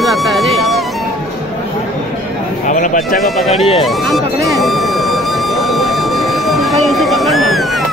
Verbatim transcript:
आता है जी। अपने बच्चा को पकड़िए। हम पकड़े हैं।